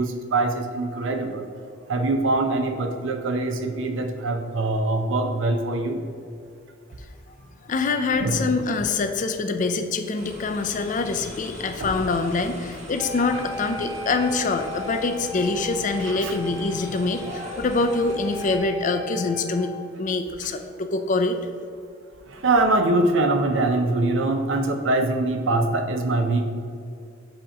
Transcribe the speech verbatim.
spice is incredible. Have you found any particular curry recipe that have uh, worked well for you? I have had some uh, success with the basic chicken tikka masala recipe I found online. It's not authentic, I'm sure, but it's delicious and relatively easy to make. What about you? Any favorite uh, cuisines to make, make so, to cook or eat? Yeah, I'm a huge fan of Italian food, you know, and surprisingly, pasta is my weak